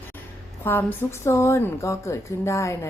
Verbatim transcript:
ความซุกซนก็เกิดขึ้นได้ใน